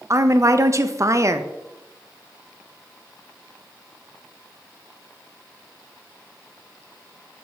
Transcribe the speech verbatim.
Armin, why don't you fire?